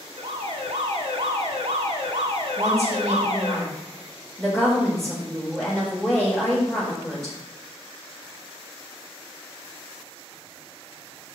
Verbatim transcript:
Want to make more. The governments of Lu and of Wei are in brotherhood.